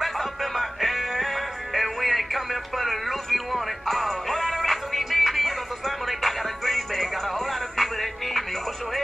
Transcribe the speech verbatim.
Rest up in my ass, and we ain't coming for the loose, we want it all. Whole lot of rest on these babies, you know, so some of they got a green bag, got a whole lot of people that need me. Push your head.